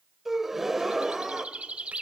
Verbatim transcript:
(no speech)